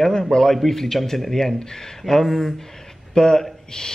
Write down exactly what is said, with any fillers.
Well, I briefly jumped in at the end. Yes. Um, but